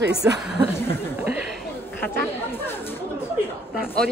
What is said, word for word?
있어. 가자. 나 어디?